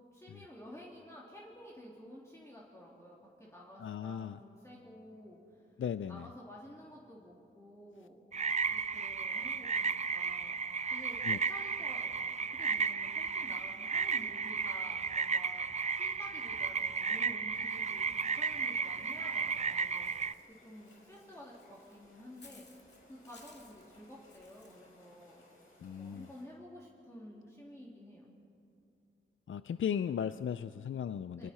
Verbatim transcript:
취미로 여행이나 캠핑이 되게 좋은 취미 같더라고요. 밖에 나가서 바람 아. 좀 쐬고 네네네. 나가서 맛있는 것도 먹고 이렇게 하는 거 보니까 되게 네. 괜찮을 것 같아요. 어떻게 보면은 캠핑 나가서 하는 일들이 다 뭔가 쉰다기보다는 너무 움직이고 귀찮은 일을 많이 해야 하잖아요. 그래서 그게 좀 스트레스 받을 것 같기는 한데 그 과정이 되게 즐겁대요. 그래서 어, 음. 한번 해보고 싶은 취미이긴 해요. 아 캠핑 말씀하셔서 생각나는 건데 네.